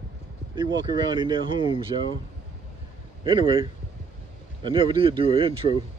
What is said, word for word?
They walk around in their homes, y'all. Anyway, I never did do an intro.